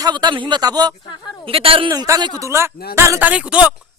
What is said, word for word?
Thabo tam himba tabo. Nge darun nang tangi kudula. Darun tangi kuduk.